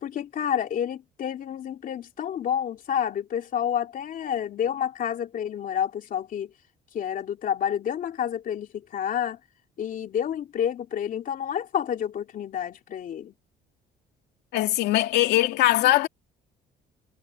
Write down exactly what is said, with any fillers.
Porque, cara, ele teve uns empregos tão bons, sabe? O pessoal até deu uma casa para ele morar, o pessoal que, que era do trabalho deu uma casa para ele ficar e deu um emprego para ele. Então, não é falta de oportunidade para ele. É assim, mas e- ele casado